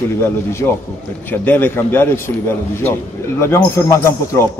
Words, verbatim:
livello di gioco, cioè deve cambiare il suo livello di gioco. L'abbiamo fermata un po' troppo.